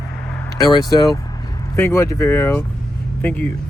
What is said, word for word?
Anyway, so think about your video. Thank you.